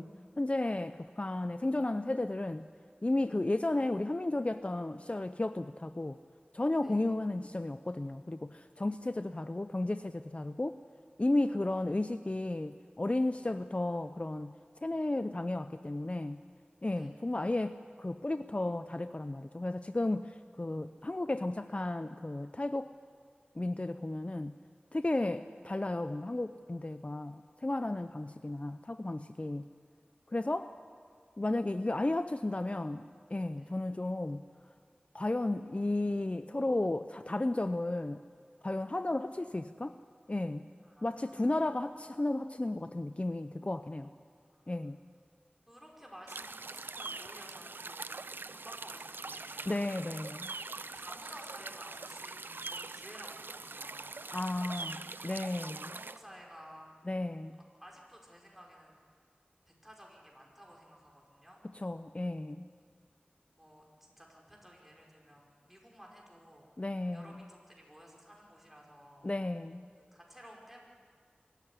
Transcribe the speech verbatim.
현재 그 북한에 생존하는 세대들은 이미 그 예전에 우리 한민족이었던 시절을 기억도 못하고 전혀 공유하는 지점이 없거든요. 그리고 정치체제도 다르고 경제체제도 다르고 이미 그런 의식이 어린 시절부터 그런 세뇌를 당해왔기 때문에 예, 정말 아예 그 뿌리부터 다를 거란 말이죠. 그래서 지금 그 한국에 정착한 그 탈북민들을 보면은 되게 달라요. 뭔가 한국인들과 생활하는 방식이나 사고 방식이. 그래서 만약에 이게 아예 합쳐진다면 예, 저는 좀 과연 이 서로 다른 점을 과연 하나로 합칠 수 있을까? 예, 마치 두 나라가 합치, 하나로 합치는 것 같은 느낌이 들 것 같긴 해요. 예. 그렇게 말씀하시는 네, 네. 아, 네. 한국 사회가 네. 아직도 제 생각에는 배타적인 게 많다고 생각하거든요. 그쵸, 예. 뭐 진짜 단편적인 예를 들면 미국만 해도 네. 여러 민족들이 모여서 사는 곳이라서 네. 다채로움 때문에